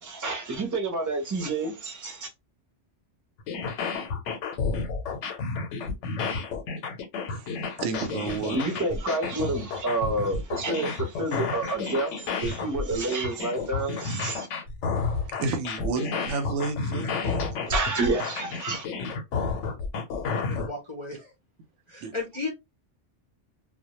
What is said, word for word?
Did you think about that, T J? Think about what? Do you think Christ would have uh, experienced the physical uh, death if he would have laid his life down? If he wouldn't have laid his life down? Yes. Walk away. And even